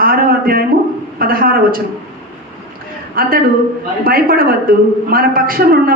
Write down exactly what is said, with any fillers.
ఆరవ అధ్యాయము పదహారవ వచనం. అతడు భయపడవద్దు, మన పక్షమున్న